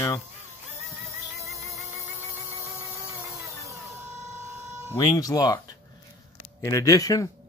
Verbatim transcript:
now. Wings locked. In addition,